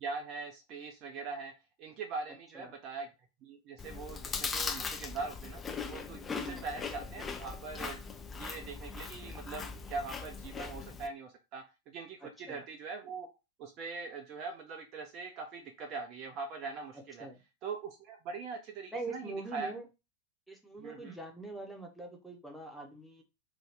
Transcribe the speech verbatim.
क्या है, स्पेस वग़ैरह है, इनके बारे में जो है अच्छा। बताया गया है कि जैसे वो उसमें जो मुख्य किरदार होते हैं ना, वो तो इससे पहले जाते हैं वहाँ पर ये देखने के लिए कि मतलब क्या वहाँ पर जीवन हो सकता है, नहीं हो सकता। क्योंकि इनकी खुद की अच्छा। धरती जो है वो उसपे जो है मतलब एक तरह से काफ़ी दिक्कतें आ गई है, वहाँ पर रहना मुश्किल है। अच्छा। तो उसमें बढ़िया अच्छे तरीके नहीं से ना इस ये मूवी दिखाया में इस मूवी में हुँ, कोई हुँ। जानने वाला मतलब कोई बड़ा आदमी